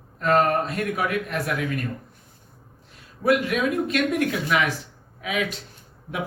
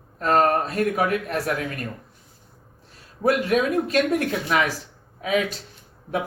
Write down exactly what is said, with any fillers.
uh, he recorded as a revenue. Well, revenue can be recognized at the